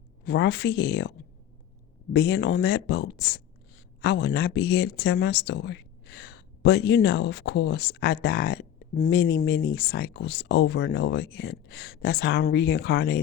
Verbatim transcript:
Raphael being on that boat, I will not be here to tell my story. But you know, of course, I died many, many cycles over and over again. That's how I'm reincarnated